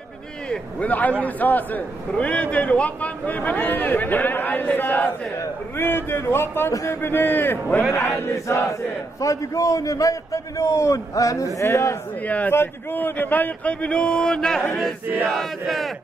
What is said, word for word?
ونعلي اساسه نريد الوطن نبنيه ونعلي اساسه نريد الوطن نبنيه ونعلي اساسه صدقوني ما يقبلون اهل السياسه صدقوني ما يقبلون اهل السياسه.